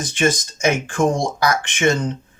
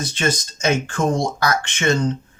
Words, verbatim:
It's just a cool action